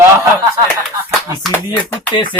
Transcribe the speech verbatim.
इसीलिए कुत्ते से